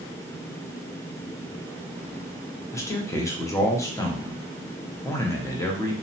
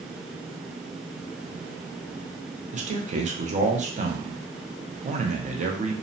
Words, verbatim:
The staircase was all stone, ornamented every